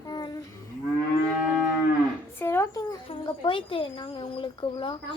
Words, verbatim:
சரி ஓகேங்க, அங்கே போயிட்டு நாங்கள் உங்களுக்கு இவ்வளோ